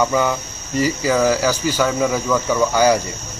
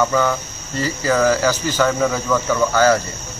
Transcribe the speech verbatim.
આપણા એસપી સાહેબને રજૂઆત કરવા આવ્યા છે।